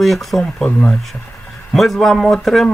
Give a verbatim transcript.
іксом позначив. Ми з вами отримали